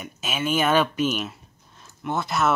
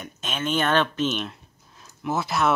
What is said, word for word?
than any other being. More power.